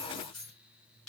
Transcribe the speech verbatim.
(no speech)